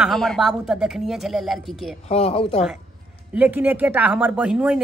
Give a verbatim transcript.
हमार बाबू तो देखनिए छले लड़की के। हाँ हाँ लेकिन एकेटा हमार बहिनो